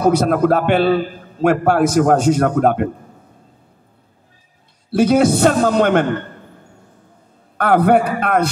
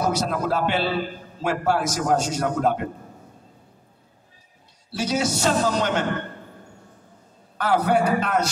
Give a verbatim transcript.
commissaire dans coup d'appel, moi pas recevoir juge dans coup d'appel. Il y a seulement moi-même avec agent